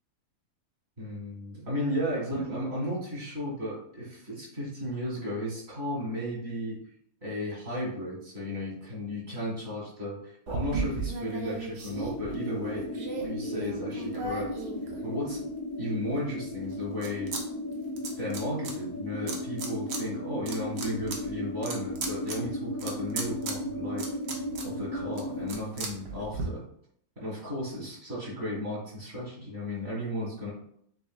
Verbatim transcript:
Mm, I mean, yeah, exactly. I'm I'm not too sure, but if it's fifteen years ago, his car may be a hybrid, so you know you can you can charge the. Well, I'm not sure if it's fully electric or not, but either way, what you say is actually correct. But what's even more interesting is the way they're marketed. You know, that people think, oh, you know, I'm doing good for the environment, but they only talk about the middle part of life of the car and nothing after. And of course, it's such a great marketing strategy. I mean, everyone's gonna